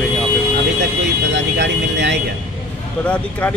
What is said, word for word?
यहाँ पे अभी तक कोई पदाधिकारी मिलने आए क्या? पदाधिकारी